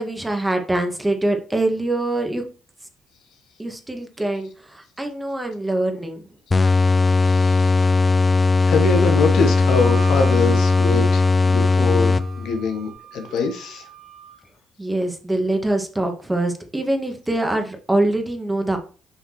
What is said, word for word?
wish I had translated earlier. You, you still can. I know I'm learning. Have you ever noticed how fathers wait before giving advice? Yes, they let us talk first, even if they are already know the